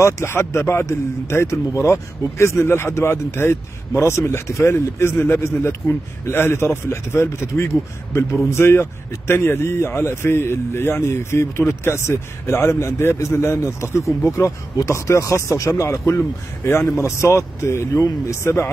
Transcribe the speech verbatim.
لحد بعد انتهايه المباراه، وباذن الله لحد بعد انتهايه مراسم الاحتفال اللي باذن الله باذن الله تكون الاهلي طرف في الاحتفال بتتويجه بالبرونزيه الثانيه ليه على في يعني في بطوله كاس العالم للانديه. باذن الله نلتقيكم بكره وتغطيه خاصه وشامله على كل يعني منصات اليوم السابع.